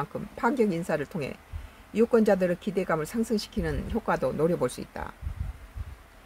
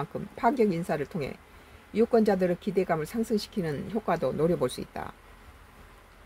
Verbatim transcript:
만큼 파격 인사를 통해 유권자들의 기대감을 상승시키는 효과도 노려볼 수 있다.